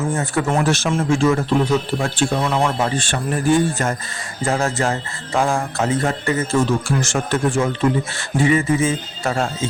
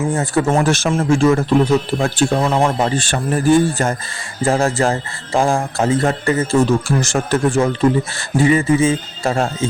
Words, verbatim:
আমি আজকে তোমাদের সামনে ভিডিওটা তুলে ধরতে পারছি কারণ আমার বাড়ির সামনে দিয়েই যায় যারা যায় তারা কালীঘাট থেকে কেউ দক্ষিণেশ্বর থেকে জল তুলে ধীরে ধীরে তারা এই